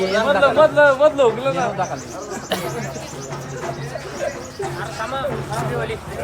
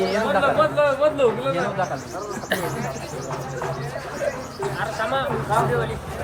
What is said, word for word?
दाखल